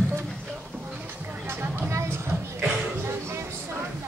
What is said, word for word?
con la máquina de escribir.